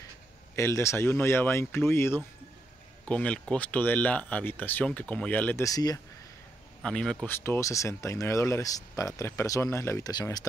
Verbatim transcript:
El desayuno ya va incluido con el costo de la habitación, que como ya les decía, a mí me costó sesenta y nueve dólares para tres personas. La habitación está